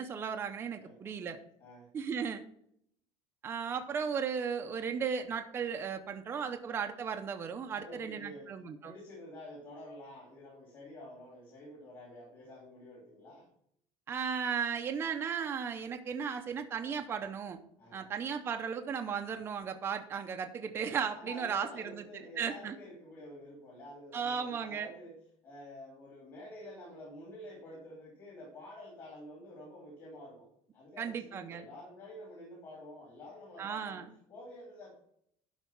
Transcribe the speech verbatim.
சொல்ல வராங்கன்னு எனக்கு புரியல. அ அப்புறம் ஒரு ஒரு ரெண்டு நாட்கள் அ பண்றோம். அதுக்கப்புறம் அடுத்த வாரம் தான் வரும். அடுத்த உங்களுக்கு ரெண்டு இது நாட்களும் பண்றோம். பிடிச்சிருந்ததா? இத தொடரலாம். இது நமக்கு சரியா வரும். இது சரிப்பட்டு வராது. அப்படி ஏதாவது முடிவெடுத்தீங்களா? ஆ என்னன்னா, எனக்கு என்ன ஆசைன்னா, தனியா பாடணும். அ ஆஹா. தனியா பாடுற அளவுக்கு நம்ம வந்துரணும். அங்க பாட் அங்க கத்துக்கிட்டு ஆனா அப்படின்னு ஒரு அது ஆசை இருந்துச்சு. இருக்க எல்லாருக்கும் இருக்கக்கூடிய ஒரு விருப்பம்ல. அது ஒரு ஆமாங்க. அதாவது அ ஒரு மேடையில நம்மள முன்னிலைப்படுத்துறதுக்கு இந்த பாடல் தாளம் வந்து ரொம்ப முக்கியமா இருக்கும். அதுலயும் அந்த சிறப்பு. கண்டிப்பாங்க. எல்லாரும் முன்னாடியும் நம்ம நின்னு பாடுவோம். எல்லாரும் நம்மள ஆ. பார்க்கணும். ஓவியன்றத